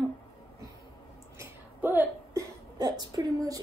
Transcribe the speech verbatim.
But that's pretty much